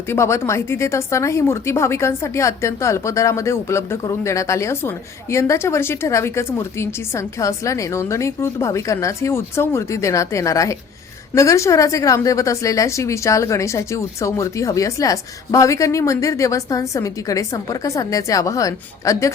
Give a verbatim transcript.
मूर्तीबाबत माहिती देत असताना ही मूर्ती भाविकांसाठी अत्यंत अल्प दरामध्ये उपलब्ध करून देण्यात आली असून यंदाच्या वर्षी ठराविकच मूर्तींची संख्या असल्याने नोंदणीकृत भाविकांनाच ही उत्सव मूर्ती देण्यात येणार आहे। नगर शहराचे ग्रामदैवत असलेल्या श्री विशाल गणेशाची उत्सव मूर्ती हवी असल्यास भाविकांनी मंदिर देवस्थान समितीकडे संपर्क साधण्याचे आवाहन अध्यक्ष